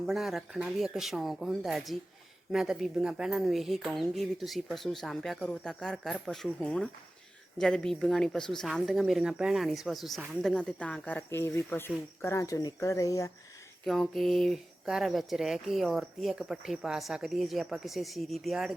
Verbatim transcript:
ਬਣਾ ਰੱਖਣਾ ਵੀ ਇੱਕ ਸ਼ੌਂਕ ਹੁੰਦਾ ਜੀ। ਮੈਂ ਤਾਂ ਬੀਬੀਆਂ ਭੈਣਾਂ ਨੂੰ ਇਹੀ ਕਹੂੰਗੀ ਵੀ ਤੁਸੀਂ ਪਸ਼ੂ ਸਾਂਭਿਆ ਕਰੋ ਤਾਂ ਘਰ ਘਰ ਪਸ਼ੂ ਹੋਣ। ਜਦ ਬੀਬੀਆਂ ਨਹੀਂ ਪਸ਼ੂ ਸਾਂਭਦੀਆਂ, ਮੇਰੀਆਂ ਭੈਣਾਂ ਨਹੀਂ ਪਸ਼ੂ ਸਾਂਭਦੀਆਂ, ਅਤੇ ਤਾਂ ਕਰਕੇ ਵੀ ਪਸ਼ੂ ਘਰਾਂ 'ਚੋਂ ਨਿਕਲ ਰਹੇ ਆ। ਕਿਉਂਕਿ ਘਰ ਵਿੱਚ ਰਹਿ ਕੇ ਔਰਤ ਹੀ ਇੱਕ ਪੱਠੇ ਪਾ ਸਕਦੀ ਹੈ। ਜੇ ਆਪਾਂ ਕਿਸੇ ਸੀਰੀ ਦਿਹਾੜ